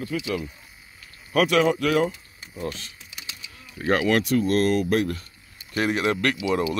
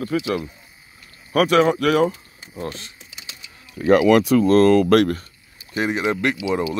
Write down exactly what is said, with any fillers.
The picture of him. Hunt that, J O. Oh, he got one too, little baby. Can't get that big boy though.